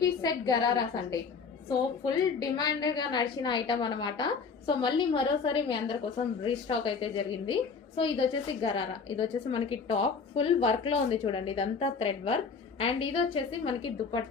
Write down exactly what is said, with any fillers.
Piece set ghararas అండి. So full demand గా నడిచిన ఐటమ్ అనమాట. సో మళ్ళీ మరోసారి మీ అందరి కోసం రీస్టాక్ అయితే జరిగింది. సో ఇది వచ్చేసి గరారా, ఇది వచ్చేసి మనకి టాప్ ఫుల్ వర్క్ లో ఉంది చూడండి, ఇదంతా థ్రెడ్ వర్క్. అండ్ ఇది వచ్చేసి మనకి దుపట్టా.